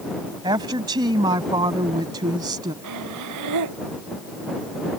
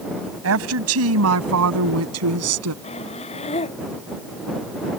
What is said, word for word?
After tea, my father went to his study.